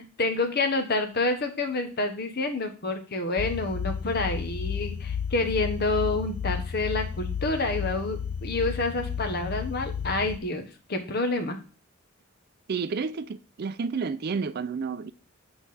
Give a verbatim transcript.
Tengo que anotar todo eso que me estás diciendo, porque bueno, uno por ahí queriendo untarse de la cultura y, va u- y usa esas palabras mal. Ay Dios, qué problema. Sí, pero viste que la gente lo entiende cuando uno